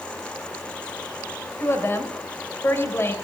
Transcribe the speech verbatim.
Two of them, Ferdy Blake